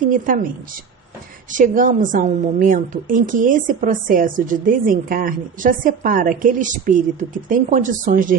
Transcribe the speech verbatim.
infinitamente. Chegamos a um momento em que esse processo de desencarne já separa aquele espírito que tem condições de